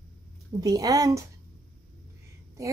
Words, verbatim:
The end.